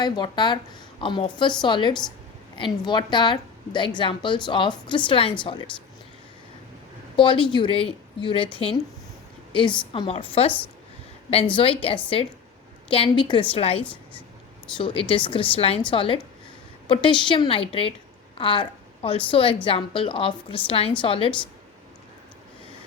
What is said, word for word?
what are amorphous solids and what are the examples of crystalline solids. Polyurethane is amorphous. Benzoic acid can be crystallized, so it is crystalline solid. Potassium nitrate are also example of crystalline solids.